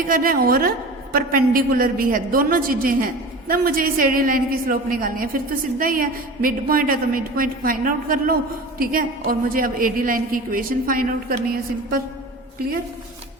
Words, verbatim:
कर रहे हैं और परपेंडिकुलर भी है, दोनों चीजें हैं, तब मुझे इस एडी लाइन की स्लोप निकालनी है। फिर तो सीधा ही है, मिड पॉइंट है तो मिड पॉइंट फाइंड आउट कर लो, ठीक है। और मुझे अब एडी लाइन की इक्वेशन फाइंड आउट करनी है, सिंपल, क्लियर।